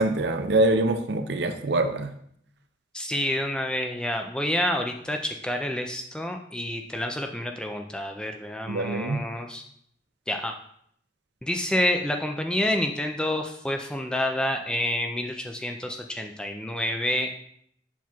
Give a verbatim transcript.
Ya deberíamos como que ya jugarla. Sí, de una vez ya. Voy a ahorita checar el esto y te lanzo la primera pregunta. A ver, Dale. veamos. Ya. ah. Dice, la compañía de Nintendo fue fundada en mil ochocientos ochenta y nueve.